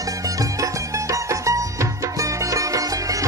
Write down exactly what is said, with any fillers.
(no speech)